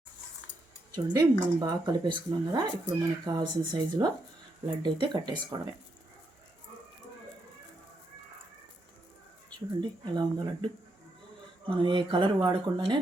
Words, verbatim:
చూడండి మనం బాగా కలిపేసుకున్నాం కదా. ఇప్పుడు మనకు కావాల్సిన సైజులో లడ్డు అయితే కట్టేసుకోవడమే. చూడండి ఎలా ఉందో లడ్డు. మనం ఏ కలర్ వాడకుండానే